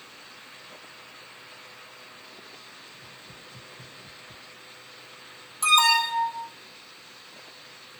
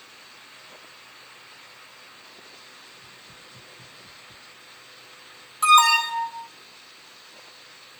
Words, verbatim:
(no speech)